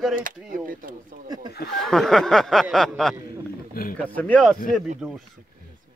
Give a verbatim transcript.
Kad sam ja sebi dušu